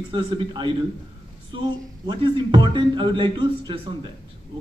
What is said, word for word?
makes us a bit idle. So what is important, I would like to stress on that.